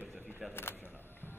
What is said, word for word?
Fil-teatru nazzjonali.